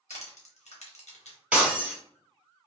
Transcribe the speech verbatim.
(no speech)